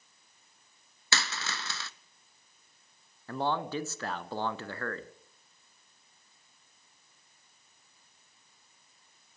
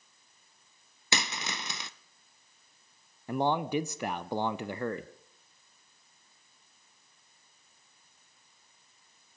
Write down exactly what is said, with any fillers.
And long didst thou belong to the herd.